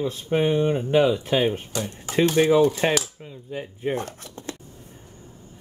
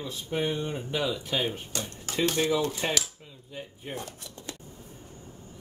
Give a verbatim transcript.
Tablespoon, another tablespoon. Two big old tablespoons of that jerk.